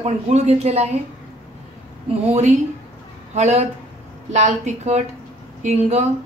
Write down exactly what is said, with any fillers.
आपण गुळ घेतलेला आहे, मोहरी, हळद, लाल तिखट, हिंग,